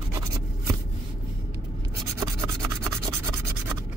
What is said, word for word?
(no speech)